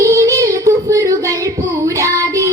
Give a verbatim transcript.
കുഫറുകൾ പൂരാതി